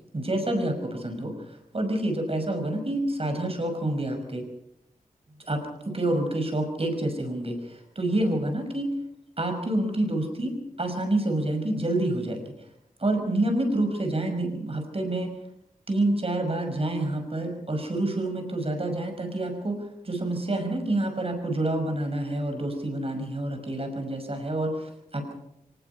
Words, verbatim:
जैसा भी आपको पसंद हो। और देखिए जब ऐसा होगा ना कि साझा शौक होंगे आपके, आपके और उनके शौक एक जैसे होंगे, तो ये होगा ना कि आपकी और उनकी दोस्ती आसानी से हो जाएगी, जल्दी हो जाएगी। और नियमित रूप से जाएँ, दिन हफ्ते में तीन चार बार जाएँ यहाँ पर, और शुरू-शुरू में तो ज़्यादा जाएँ ताकि आपको जो समस्या है ना कि यहाँ पर आपको जुड़ाव बनाना है और दोस्ती बनानी है और अकेलापन जैसा है और आप